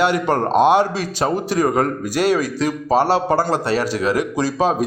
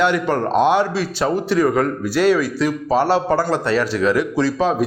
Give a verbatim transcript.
தயாரிப்பாளர் R B Chowdhury அவர்கள் விஜயை வைத்து பல படங்களை தயாரிச்சிருக்காரு. குறிப்பா